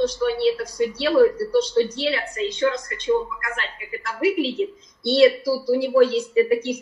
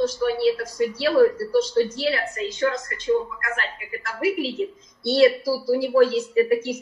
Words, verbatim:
то, что они это все делают, и то, что делятся. Еще раз хочу вам показать, как это выглядит. И тут у него есть такие